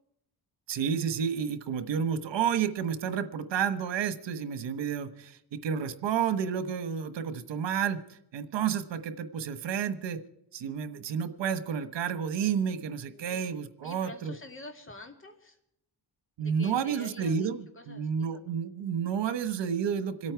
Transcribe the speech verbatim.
Sí, sí, sí, y y como te digo, no me gustó: "Oye, que me están reportando esto", y si me enseñó un video, y que no responde, y luego que otra contestó mal. Entonces, ¿para qué te puse al frente? Si me si no puedes con el cargo, dime, y que no sé qué, y busco Oye, ¿pero ha otro. sucedido eso antes? ¿De que No había te hayan sucedido, dicho cosas así? no n no había sucedido, es lo que